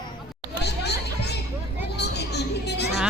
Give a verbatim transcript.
อ่า